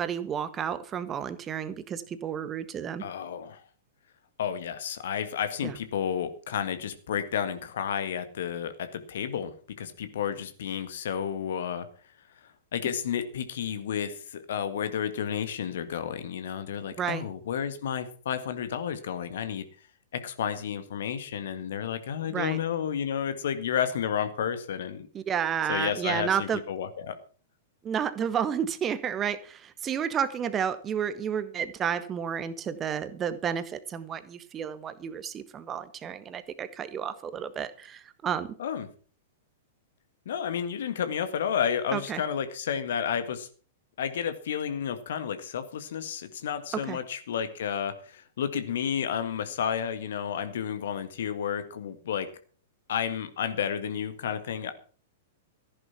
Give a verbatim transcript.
buddy walk out from volunteering because people were rude to them? Oh. Oh, yes. I've I've seen Yeah. people kinda just break down and cry at the at the table because people are just being so, uh, I guess, nitpicky with, uh, where their donations are going, you know? They're like, Right. "Oh, where is my five hundred dollars going? I need X Y Z information," and they're like, "I don't Right. know," you know? It's like you're asking the wrong person, and so, Yeah, yes, I yeah, have not seen the people walk out. not the volunteer, right? So you were talking about you were you were gonna dive more into the the benefits and what you feel and what you receive from volunteering, and I think I cut you off a little bit. Um, Um No, I mean, you didn't cut me off at all. I I was just okay, kinda, like, saying that I was I get a feeling of kinda, like, selflessness. It's not so okay, much like, uh, "Look at me, I'm Messiah, you know, I'm doing volunteer work, w like, I'm I'm better than you," kinda thing.